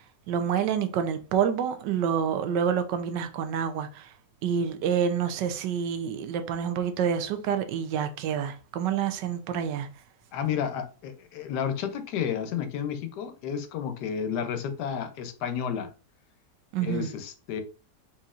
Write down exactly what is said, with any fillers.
Lo muelen y con el polvo lo, luego lo combinas con agua. Y eh, no sé si le pones un poquito de azúcar y ya queda. ¿Cómo la hacen por allá? Ah, mira, ah, eh, eh, la horchata que hacen aquí en México es como que la receta española. Ujú. Es este.